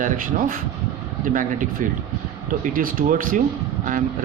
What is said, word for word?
direction of the magnetic field. So it is towards you. I am